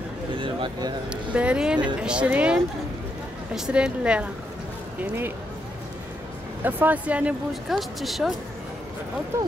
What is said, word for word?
دايرين عشرين عشرين ليرة يعني قفاص يعني بوش كاش تيشيرت